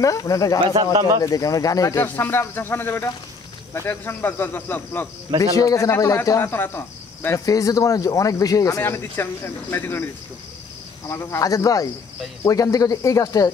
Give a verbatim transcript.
ना उन्हें तो गाना देखे उन्हें गाने बेटा सामने सामने जा बेटा बेटा एक्शन बस बस बस लॉक लॉक বেশি হয়ে গেছে না ভাই লাইটটা না ফেজ তো মানে অনেক বেশি হয়ে গেছে আমি আমি দিচ্ছি আমি ম্যাজিক করে দিচ্ছি তো আমার কাছে আজাদ ভাই ওইখান থেকে এই গাছটা